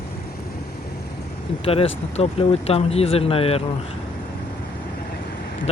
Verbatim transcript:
Интересно, топливо там дизель, наверное.